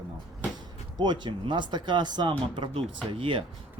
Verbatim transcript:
Потім у нас така сама продукція є